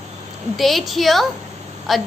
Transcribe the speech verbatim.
date here, a